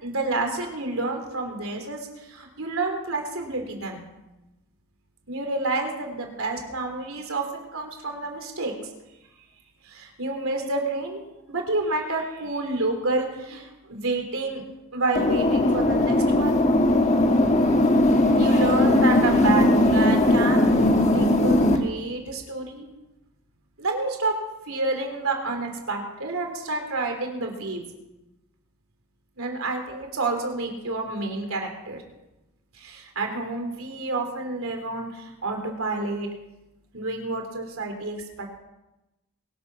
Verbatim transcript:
The lesson you learn from this is you learn flexibility then. You realize that the best memories often comes from the mistakes. You miss the train, but you met a cool local waiting while waiting for the next one. You learn that a bad plan can lead to a great story. Then you stop fearing the unexpected and start riding the wave. And I think it's also make you a main character. At home, we often live on autopilot, doing what society expects